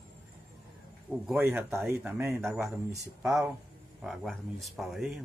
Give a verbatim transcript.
O G O I já está aí também, da Guarda Municipal. A Guarda Municipal aí.